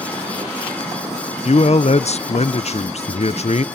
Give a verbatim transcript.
U L led splendid troops that he had trained